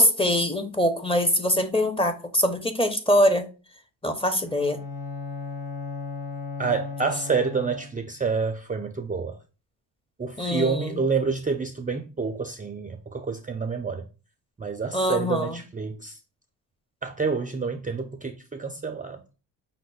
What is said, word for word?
gostei um pouco, mas se você me perguntar sobre o que que é a história, não faço ideia. A, a série da Netflix é, foi muito boa. O filme eu Hum, lembro de ter visto bem pouco, assim, é pouca coisa que tem na memória. Mas a série da aham. Netflix, até hoje não entendo por que que foi cancelado.